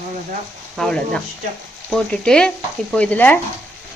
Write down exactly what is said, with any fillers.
அவ்வளோதான் அவ்வளோதான் போட்டுட்டு இப்போ இதில்